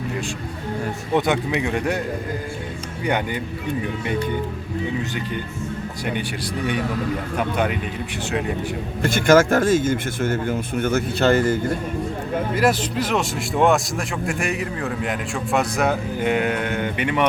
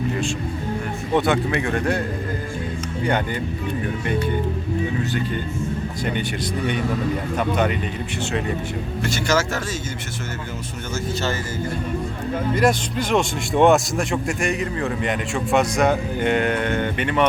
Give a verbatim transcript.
diyorsun. Evet. O takvime göre de e, yani bilmiyorum, belki önümüzdeki sene içerisinde yayınlanır yani. Tam tarihiyle ilgili bir şey söyleyemeyeceğim. Peki karakterle ilgili bir şey söyleyebiliyor musunuz ya da hikayeyle ilgili? Biraz sürpriz olsun işte. O aslında çok detaya girmiyorum yani. Çok fazla e, benim